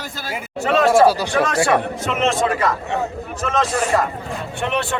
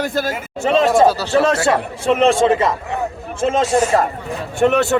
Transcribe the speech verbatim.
ষোলোশো ষোলোশো ষোলোশো টাকা ষোলোশো টাকা ষোলোশো